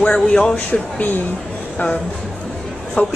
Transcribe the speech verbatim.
where we all should be um, focused